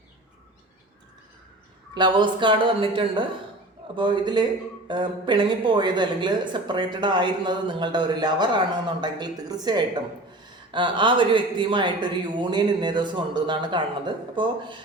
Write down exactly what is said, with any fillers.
Lovers card വന്നിട്ടുണ്ട്. അപ്പോൾ ഇതിൽ പിണങ്ങിപ്പോയത് അല്ലെങ്കിൽ സെപ്പറേറ്റഡ് ആയിരുന്നത് നിങ്ങളുടെ ഒരു ലവറാണെന്നുണ്ടെങ്കിൽ തീർച്ചയായിട്ടും ആ ഒരു വ്യക്തിയുമായിട്ടൊരു യൂണിയൻ ഇന്നേ ദിവസം ഉണ്ട് എന്നാണ് കാണുന്നത്. അപ്പോൾ